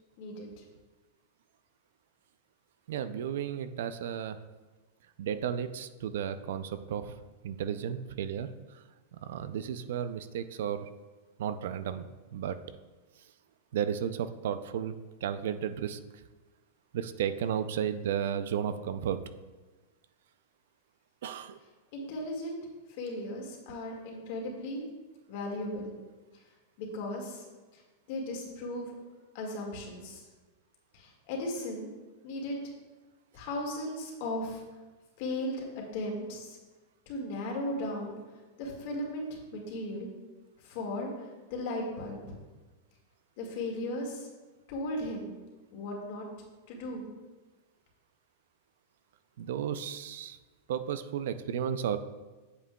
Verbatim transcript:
needed. Yeah, viewing it as a data leads to the concept of intelligent failure. Uh, this is where mistakes are not random, but the results of thoughtful, calculated risk, risk taken outside the zone of comfort. Intelligent failures are incredibly valuable because they disprove assumptions. Edison needed thousands of failed attempts to narrow down the filament material for the light bulb. The failures told him what not to do. Those purposeful experiments are